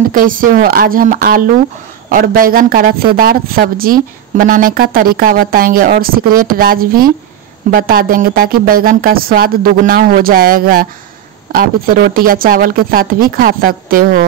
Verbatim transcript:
कैसे हो। आज हम आलू और बैगन का रसेदार सब्जी बनाने का तरीका बताएंगे और सीक्रेट राज भी बता देंगे ताकि बैगन का स्वाद दुगना हो जाएगा। आप इसे रोटी या चावल के साथ भी खा सकते हो।